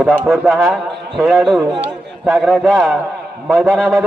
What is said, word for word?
दापोरचा हा खेळाडू सागराच्या मैदानामध्ये